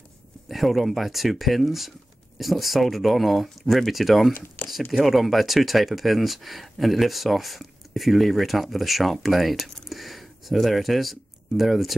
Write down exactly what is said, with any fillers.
held on by two pins. It's not soldered on or riveted on, it's simply held on by two taper pins, and it lifts off if you lever it up with a sharp blade. So there it is, there are the two